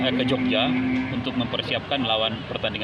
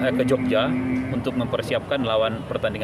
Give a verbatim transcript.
ke Jogja untuk mempersiapkan melawan pertandingan